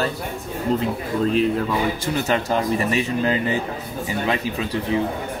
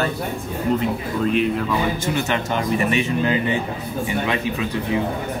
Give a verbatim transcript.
Moving over here, you have our tuna tartare with an Asian marinade, and right in front of you